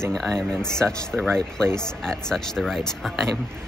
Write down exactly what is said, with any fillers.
I am in such the right place at such the right time.